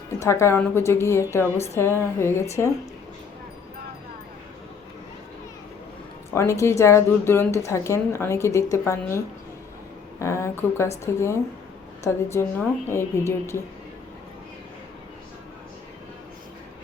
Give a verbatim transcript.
থাকার অনুপযোগী একটা অবস্থা হয়ে গেছে। অনেকেই যারা দূর দূরান্তে থাকেন অনেকেই দেখতে পাননি খুব কাছ থেকে, তাদের জন্য এই ভিডিওটি।